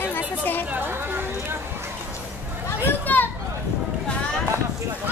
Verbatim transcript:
Masasaya ko.